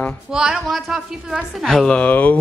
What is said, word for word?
Well, I don't want to talk to you for the rest of the night. Hello?